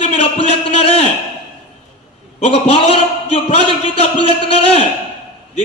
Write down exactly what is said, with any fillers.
మీరు అప్పులు చేస్తున్నారా? ఒక పోలవరం ప్రాజెక్ట్ చూస్తే అప్పులు చేస్తున్నారా?